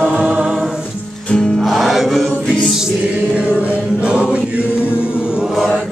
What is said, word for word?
I will be still and know you are